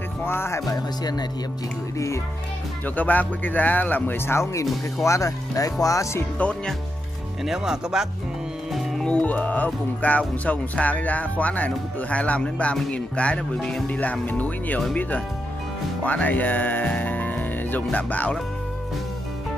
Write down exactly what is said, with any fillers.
Cái khóa hai mươi bảy Hoa Xiên này thì em chỉ gửi đi cho các bác với cái giá là mười sáu nghìn một cái khóa thôi. Đấy, khóa xịn tốt nhá. Nếu mà các bác mua ở vùng cao, vùng sâu, vùng xa, cái giá khóa này nó cũng từ hai mươi lăm đến ba mươi nghìn một cái đó. Bởi vì em đi làm miền núi nhiều em biết rồi. Khóa này à, dùng đảm bảo lắm.